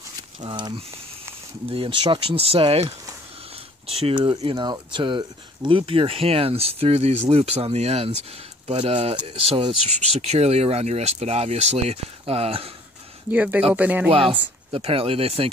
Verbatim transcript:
Um, the instructions say to, you know, to loop your hands through these loops on the ends, but uh, so it's securely around your wrist. But obviously, uh, you have big old uh, banana well, hands. Apparently, they think